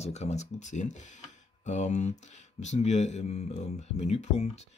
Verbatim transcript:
so kann man es gut sehen, ähm, müssen wir im ähm, Menüpunkt